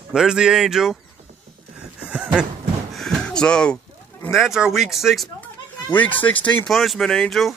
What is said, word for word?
There's the Angel. So that's our week six, week sixteen punishment, Angel.